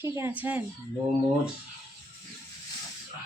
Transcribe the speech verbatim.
কি গেছেন মোমোজ